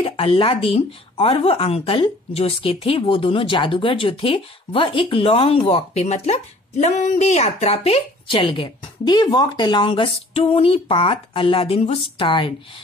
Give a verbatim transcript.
Aladdin और वो uncle जो उसके थे, वो दोनों जादूगर जो थे, वह एक लॉन्ग वॉक पे मतलब लंबी यात्रा पे चल गए. They walked along a stony path. Aladdin was tired.